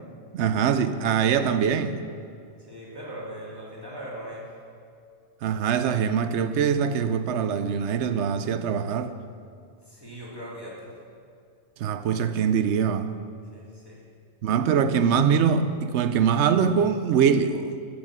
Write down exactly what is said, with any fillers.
Ajá, sí. A ella también. Sí, pero eh, al final la ganó ella. Ajá, esa gema creo que es la que fue para las United, va así a trabajar. Sí, yo creo, fíjate. Ah, pucha, ¿quién diría? Va? Sí, sí, sí. Man, pero a quien más miro y con el que más hablo es con Willy.